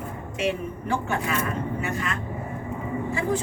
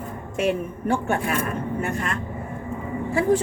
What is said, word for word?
เป็นนกกระทานะคะท่านผู้ชม